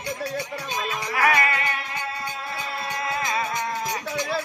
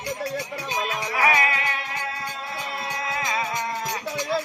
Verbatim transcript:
(no speech)